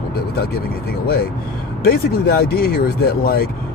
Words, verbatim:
little bit without giving anything away. Basically, the idea here is that, like,